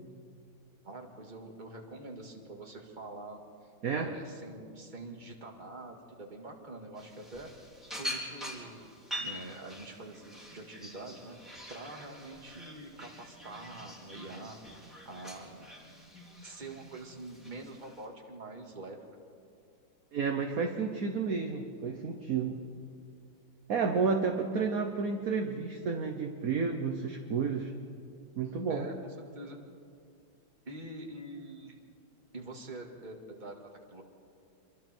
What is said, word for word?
Ah, pois eu, eu recomendo, assim, para você falar é, É? sem, sem digitar nada, tudo é bem bacana. Eu acho que até se for útil é, a gente fazer esse tipo de atividade, né, para realmente capacitar a I A a ser uma coisa assim, menos robótica e mais leve, né? É, mas faz sentido mesmo, faz sentido. É bom até para treinar por entrevistas, né, de emprego, essas coisas. Muito É, com bom. certeza. E, e, e você é, é da área da tecnologia?